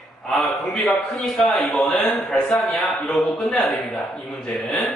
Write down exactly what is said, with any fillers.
아, 경비가 크니까 이거는 발삼이야 이러고 끝내야 됩니다. 이 문제는.